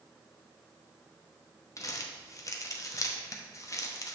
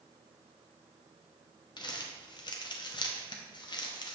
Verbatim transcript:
(no speech)